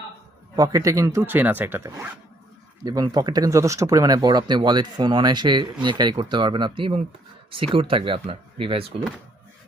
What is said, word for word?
পকেটে কিন্তু চেন আছে একটাতে, এবং পকেটটা কিন্তু যথেষ্ট পরিমাণে বড়, আপনি ওয়ালেট ফোন অনায়াসে নিয়ে ক্যারি করতে পারবেন আপনি, এবং সিকিউর থাকবে আপনার ডিভাইসগুলো।